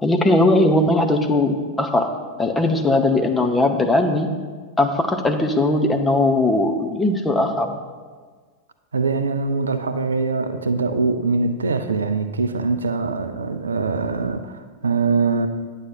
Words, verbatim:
ولكن هواية هو ما يحدث الفرق، هل ألبس هذا لأنه يعبر عني أم فقط ألبسه لأنه يلبسه الآخر؟ هذا يعني النموذج الحقيقي تبدأ من الداخل، يعني كيف أنت آه، آه،